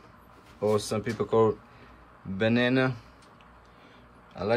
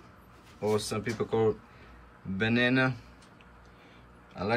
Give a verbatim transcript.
or some people call banana. I like